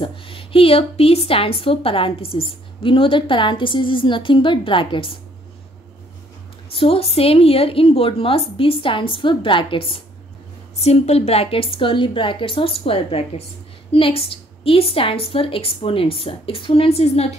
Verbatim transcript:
Here P stands for parenthesis. We know that parenthesis is nothing but brackets. So same here in BODMAS, B stands for brackets. Simple brackets, curly brackets or square brackets. Next, E stands for exponents. Exponents is nothing